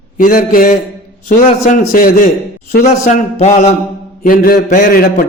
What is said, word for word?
இதற்கு சுதர்சன் சேது, சுதர்சன் பாலம் என்று பெயரிடப்பட்டது.